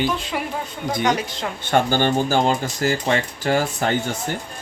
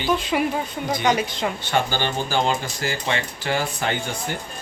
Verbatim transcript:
কত সুন্দর সুন্দর কালেকশন। সাত দানার মধ্যে আমার কাছে কয়েকটা সাইজ আছে।